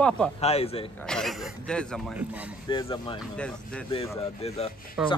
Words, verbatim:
Papa. Hi, Zay. There's a my mama. There's a my mama. There's, there's, there's a, there's a.